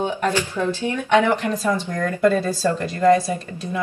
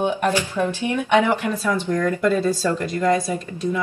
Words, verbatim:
other protein. I know it kind of sounds weird, but it is so good, you guys. Like, do not